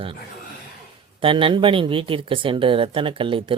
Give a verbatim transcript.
தன் நண்பனின் வீட்டிற்கு சென்று இரத்தனக்கல்லை திரு